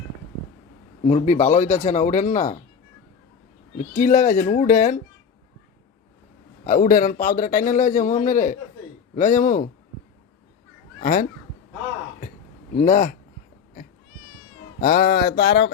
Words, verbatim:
মুরব্বি ভালো হইতেছে না, উঠেন না। কি লাগাইছেন? উঠেন উঠেন, পাও ধরে টাইনে লয়ে যাবো আপনি রে, লয়ে যাবো। আহেন না, হ্যাঁ তার